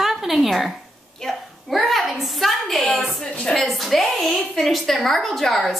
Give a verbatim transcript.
happening here? Yep. We're having sundaes because they finished their marble jars.